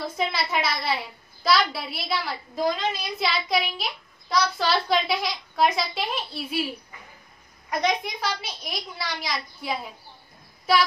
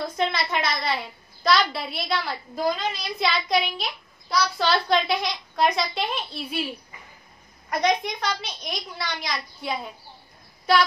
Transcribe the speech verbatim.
क्लोस्टर method आ गया है, तो आप डरिएगा मत, दोनों नेम्स याद करेंगे तो आप सॉल्व करते हैं कर सकते हैं इजीली। अगर सिर्फ आपने एक नाम याद किया है तो